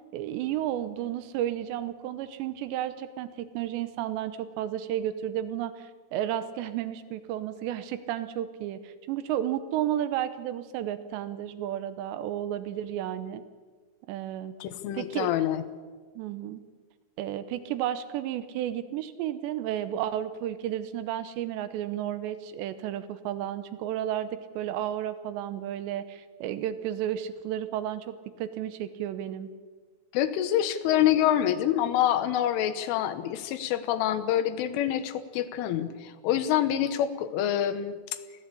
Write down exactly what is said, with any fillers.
e, iyi olduğunu söyleyeceğim bu konuda. Çünkü gerçekten teknoloji insandan çok fazla şey götürdü. Buna e, rast gelmemiş bir ülke olması gerçekten çok iyi. Çünkü çok mutlu olmaları belki de bu sebeptendir bu arada. O olabilir yani. Ee, Kesinlikle peki, öyle. hı hı. Ee, peki başka bir ülkeye gitmiş miydin? Ve bu Avrupa ülkeleri dışında ben şeyi merak ediyorum, Norveç e, tarafı falan. Çünkü oralardaki böyle aura falan, böyle e, gökyüzü ışıkları falan çok dikkatimi çekiyor benim. Gökyüzü ışıklarını görmedim ama Norveç, falan, İsviçre falan böyle birbirine çok yakın. O yüzden beni çok